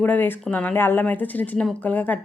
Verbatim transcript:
కూడా వేసుకున్నానండి. అల్లం అయితే చిన్న చిన్న ముక్కలుగా కట్